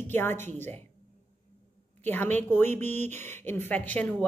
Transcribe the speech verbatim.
क्या चीज़ है कि हमें कोई भी इन्फेक्शन हुआ